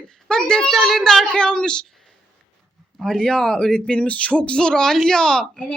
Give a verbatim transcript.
Bak defterlerini de arkaya almış. Alya, öğretmenimiz çok zor Alya. Evet.